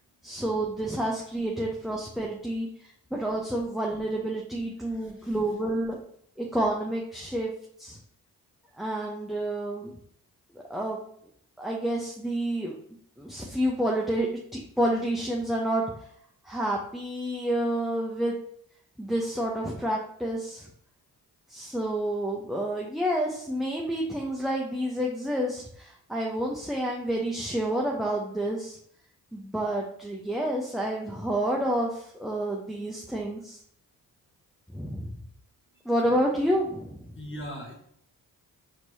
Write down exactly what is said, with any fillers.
So this has created prosperity but also vulnerability to global economic shifts. And um uh, I guess the few politi- politicians are not happy uh, with this sort of practice. So, uh, yes, maybe things like these exist. I won't say I'm very sure about this, but yes, I've heard of uh, these things. What about you? Yeah,